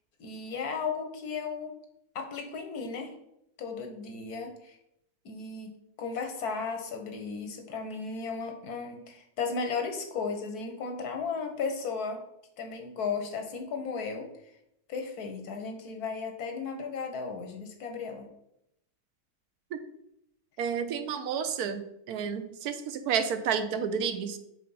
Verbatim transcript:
E é algo que eu aplico em mim, né? Todo dia. E conversar sobre isso, para mim, é uma, uma das melhores coisas. E encontrar uma pessoa que também gosta, assim como eu, perfeito. A gente vai até de madrugada hoje, disse Gabriela. É, tem uma moça, é, não sei se você conhece a Thalita Rodrigues.